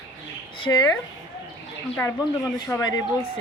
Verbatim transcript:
সে তার বন্ধু বান্ধব সবাই বলছে